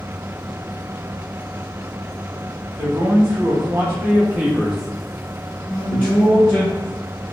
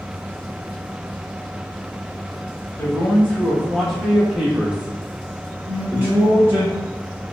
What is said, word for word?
They're going through a quantity of papers. The two old